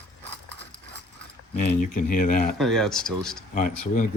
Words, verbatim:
Man, you can hear that. Oh, yeah, it's toast. All right, so we're going to